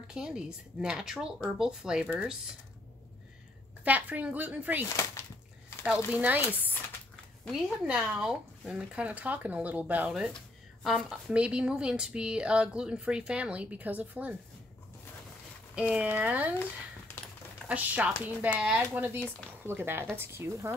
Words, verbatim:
candies. Natural herbal flavors. Fat-free and gluten-free. That will be nice. We have now, and we're kind of talking a little about it, um, maybe moving to be a gluten-free family because of Flynn. And a shopping bag. One of these. Look at that. That's cute, huh?